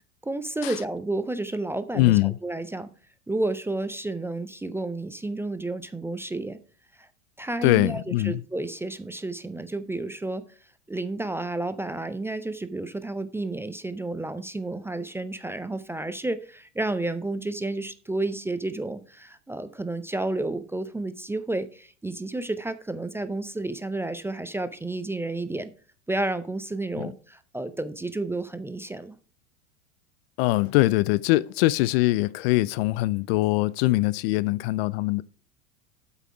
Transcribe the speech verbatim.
公司的角度，或者是老板的角嗯。度来讲，如果说是能提供你心中的这种成功事业，他应该对，就是嗯。做一些什么事情呢？就比如说领导啊、老板啊，应该就是比如说他会避免一些这种狼性文化的宣传，然后反而是让员工之间就是多一些这种，呃，可能交流沟通的机会，以及就是他可能在公司里相对来说还是要平易近人一点，不要让公司那种，呃，等级制度很明显嘛。嗯，对对对，这这其实也可以从很多知名的企业能看到他们的